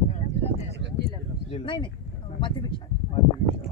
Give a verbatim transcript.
नाही नाही माध्यमिक शाळा.